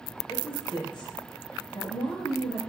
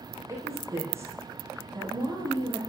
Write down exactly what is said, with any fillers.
This is this. That while you have